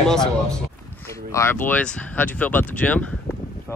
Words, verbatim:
Muscle ups. All right, boys. How'd you feel about the gym?